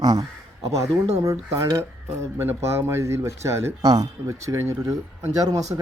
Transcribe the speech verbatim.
അപ്പോൾ അതുകൊണ്ട് നമ്മൾ താഴെ പിന്നെ പാകമായ രീതിയിൽ വെച്ചാൽ വെച്ച് കഴിഞ്ഞിട്ടൊരു അഞ്ചാറ് മാസം